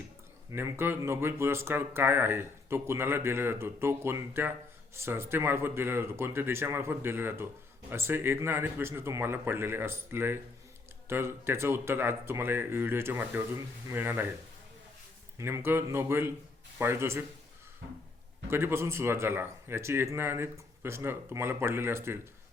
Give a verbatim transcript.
नेमकं नोबेल पुरस्कार काय आहे, तो कुणाला दिला जातो, तो कोणत्या संस्थेमार्फत दिला जातो, कोणत्या देशामार्फत दिला जातो, असे एक ना अनेक प्रश्न तुम्हाला पडलेले असले तर त्याचं उत्तर आज तुम्हाला व्हिडिओच्या माध्यमातून मिळणार आहे. नेमकं नोबेल पारितोषिक कधीपासून सुरुवात झाला, याची एक ना अनेक प्रश्न तुम्हाला पडलेले असतील